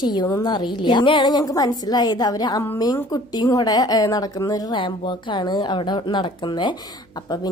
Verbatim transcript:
ചെയ്യുമെന്നൊന്നും അറിയില്ല. പിന്നെയാണ് ഞങ്ങൾക്ക് മനസ്സിലായത് അവര് അമ്മയും കുട്ടിയും കൂടെ നടക്കുന്ന ഒരു റാമ്പ് വാക്കാണ് അവിടെ നടക്കുന്നത്. അപ്പൊ